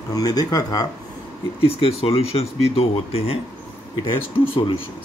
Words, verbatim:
हमने देखा था कि इसके सॉल्यूशंस भी दो होते हैं, इट हैज़ टू सॉल्यूशंस।